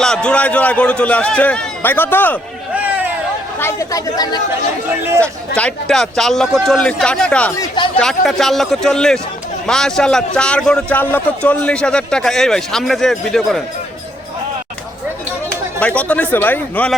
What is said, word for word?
জোড়ায় জোড়ায় গরু চলে আসছে ভাই। কত? চারটা চার লক্ষ চল্লিশ। চারটা চারটা চার লক্ষ চল্লিশ। মাশাআল্লাহ, চার গরু চার লক্ষ চল্লিশ হাজার টাকা। এই ভাই সামনে যে ভিডিও করেন ভাই, কত নিচ্ছে ভাই? নয় লাখ